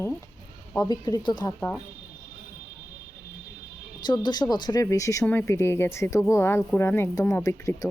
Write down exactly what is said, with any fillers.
অবিকৃত থাকা। চোদ্দশো বছরের বেশি সময় পেরিয়ে গেছে, তবুও আল কুরআন একদম অবিকৃত।